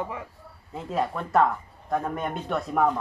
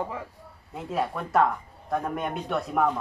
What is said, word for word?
Naintindihan, kwenta. Tanang may abidwa si mama.